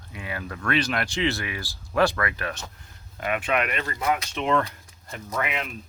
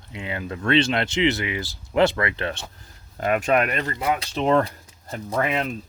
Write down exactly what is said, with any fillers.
And the reason I choose these, less brake dust. I've tried every box store and brand